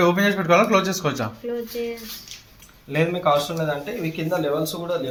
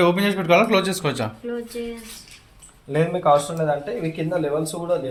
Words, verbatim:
Open చేసి పెట్టుకోవాలా close చేసుకోవచ్చా? క్లోజ్ చేయాలి. లేదు మీకు అవసరం లేదంటే ఇవి కింద లెవెల్స్ కూడా లేవు.